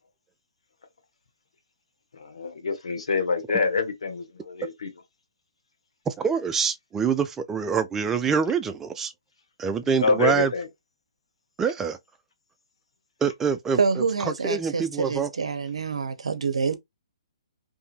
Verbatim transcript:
Uh, I guess when you say it like that, everything was melanated people. Of course, we were the we were, we were the originals. Everything of derived. Everything. Yeah. If, if, so if who has Caucasian access people to this data now, or do they?